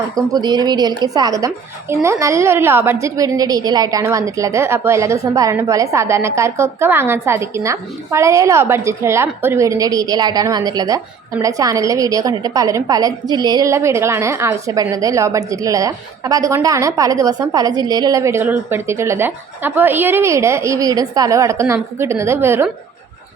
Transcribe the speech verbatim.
എല്ലാവർക്കും പുതിയൊരു വീഡിയോയിലേക്ക് സ്വാഗതം. ഇന്ന് നല്ലൊരു ലോ ബഡ്ജറ്റ് വീടിൻ്റെ ഡീറ്റെയിൽ ആയിട്ടാണ് വന്നിട്ടുള്ളത്. അപ്പോൾ എല്ലാ ദിവസവും പറയുന്ന പോലെ സാധാരണക്കാർക്കൊക്കെ വാങ്ങാൻ സാധിക്കുന്ന വളരെ ലോ ബഡ്ജറ്റിലുള്ള ഒരു വീടിൻ്റെ ഡീറ്റെയിൽ ആയിട്ടാണ് വന്നിട്ടുള്ളത്. നമ്മുടെ ചാനലിലെ വീഡിയോ കണ്ടിട്ട് പലരും പല ജില്ലയിലുള്ള വീടുകളാണ് ആവശ്യപ്പെടുന്നത് ലോ ബഡ്ജറ്റിലുള്ളത്. അപ്പോൾ അതുകൊണ്ടാണ് പല ദിവസം പല ജില്ലയിലുള്ള വീടുകൾ ഉൾപ്പെടുത്തിയിട്ടുള്ളത്. അപ്പോൾ ഈ ഒരു വീട് ഈ വീടും സ്ഥലവും അടക്കം നമുക്ക് കിട്ടുന്നത് വെറും